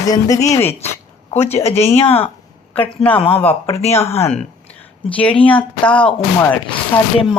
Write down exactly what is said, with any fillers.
ਜ਼ਿੰਦਗੀ ਵਿੱਚ ਕੁਝ ਅਜਿਹੀਆਂ ਘਟਨਾਵਾਂ ਵਾਪਰਦੀਆਂ ਹਨ ਜਿਹੜੀਆਂ ਤਾਂ ਉਮਰ ਸਾਡੇ